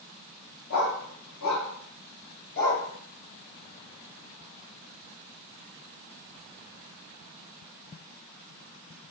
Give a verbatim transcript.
(no speech)